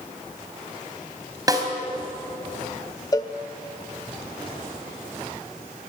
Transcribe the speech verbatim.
(no speech)